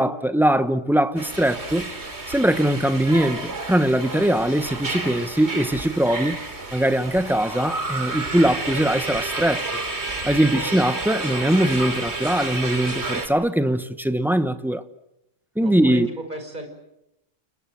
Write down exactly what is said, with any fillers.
up largo, un pull up stretto, sembra che non cambi niente, però nella vita reale, se tu ci pensi e se ci provi, magari anche a casa, eh, il pull up che userai sarà stretto. Ad esempio il chin up non è un movimento naturale, è un movimento forzato che non succede mai in natura. Oppure Quindi tipo per sal